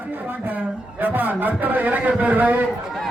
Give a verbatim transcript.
நற்கரை இளைஞர் பேரவை